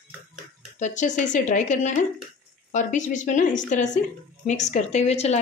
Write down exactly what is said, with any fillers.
तो अच्छे से इसे ड्राई करना है और बीच बीच में ना इस तरह से मिक्स करते हुए चला